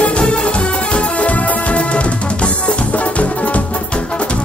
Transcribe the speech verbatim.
(no speech)